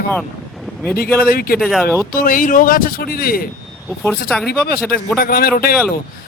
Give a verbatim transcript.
এখন মেডিকেলে দেবী কেটে যাবে, ওর তো এই রোগ আছে শরীরে, ও ফোর্সে চাকরি পাবে সেটা গোটা গ্রামে রটে গেল।